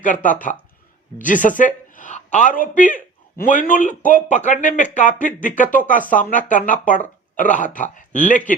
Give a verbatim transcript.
करता था, जिससे आरोपी मोइनुल को पकड़ने में काफी दिक्कतों का सामना करना पड़ रहा था। लेकिन